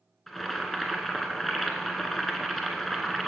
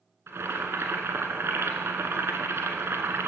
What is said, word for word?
(no speech)